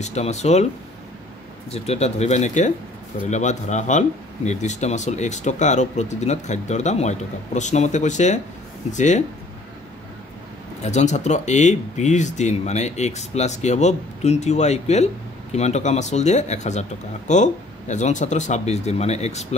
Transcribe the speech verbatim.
নিৰ্দিষ্ট মাচুল যেটো এটা ধৰিবা নেকে ধৰিলবা ধৰা হল নিৰ্দিষ্ট মাচুল x টকা আৰু প্ৰতিদিনত খাদ্যৰ দাম y টকা প্ৰশ্নমতে কৈছে যে এজন ছাত্ৰ এই বিশ দিন মানে x প্লাস কি হ'ব টুৱেণ্টি ওৱাই ইকুৱেল কিমান টকা মাচুল দিয়ে এক হাজাৰ টকা আকৌ এজন ছাত্ৰ ছাব্বিশ দিন মানে x